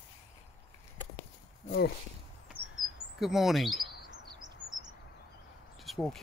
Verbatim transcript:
Oh, good morning. Just walking.